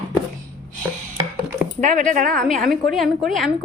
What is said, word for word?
দাঁড়া বেটা দাঁড়া, আমি আমি করি আমি করি আমি